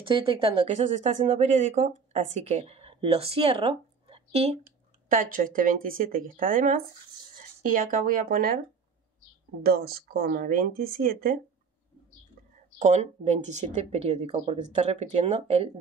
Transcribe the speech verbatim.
Estoy detectando que eso se está haciendo periódico, así que lo cierro y tacho este veintisiete que está de más y acá voy a poner dos coma veintisiete con veintisiete periódico porque se está repitiendo el